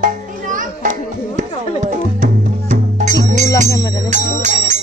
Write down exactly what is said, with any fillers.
Bulan kan ada